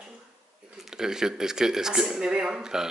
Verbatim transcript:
Es que, es que, es que... Me veo. Claro.